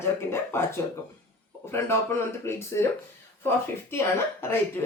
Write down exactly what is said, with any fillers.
വർക്കിൻ്റെ പാച്ച് വർക്കും. Front open വന്നിട്ട് പ്ലീറ്റ്സ് വരും. ഫോർ ഫിഫ്റ്റി ആണ് റേറ്റ്.